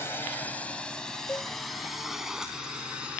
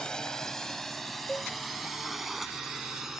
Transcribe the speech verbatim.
(no speech)